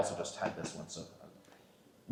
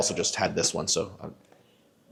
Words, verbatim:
also just had this one, so